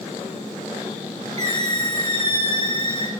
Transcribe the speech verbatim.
(no speech)